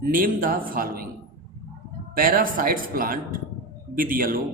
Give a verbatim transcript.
Name the following. Parasites plant with yellow